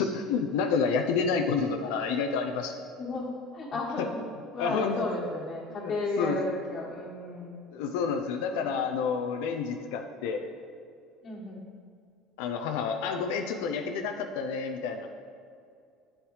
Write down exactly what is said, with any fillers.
中が焼きでないこととか意外とありました。あ、まあ、そうですよね。家庭用ですよ。うん。そうなんですよ。だから、あの、レンジ使って、うんうん。あの、母は、あ、ごめん、ちょっと焼けてなかったね、みたいな。